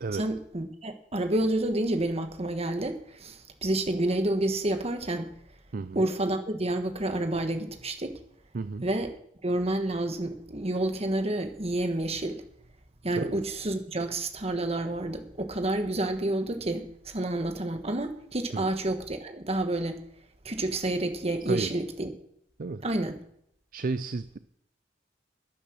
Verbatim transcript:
Evet. Sen e, araba yolculuğu deyince benim aklıma geldi. Biz işte Güneydoğu gezisi yaparken Hı hı. Urfa'dan da Diyarbakır'a arabayla gitmiştik. Hı hı. Ve görmen lazım, yol kenarı yemyeşil. Yani Evet. uçsuz bucaksız tarlalar vardı. O kadar güzel bir yoldu ki sana anlatamam. Ama hiç Hı. ağaç yoktu yani. Daha böyle küçük seyrek ye- Kayı. yeşillik değil. Değil mi? Aynen. Şey siz